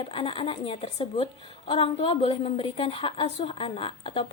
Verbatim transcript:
anak-anaknya tersebut, orang tua boleh memberikan hak asuh anak atau